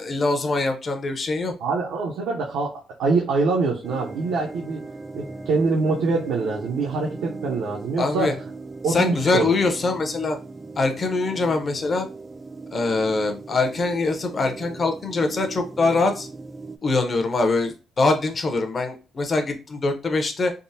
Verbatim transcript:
İlla o zaman yapacaksın diye bir şey yok. Abi ama bu sefer de ayı, ayılamıyorsun abi. İlla ki bir kendini motive etmen lazım. Bir hareket etmen lazım. Yoksa abi sen güzel uyuyorsan mesela erken uyuyunca ben mesela e, erken yatıp erken kalkınca mesela çok daha rahat uyanıyorum abi. Böyle daha dinç oluyorum. Ben mesela gittim dörtte beşte